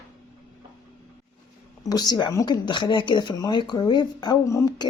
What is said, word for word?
بصي بقى، ممكن تدخليها كده في الميكروويف او ممكن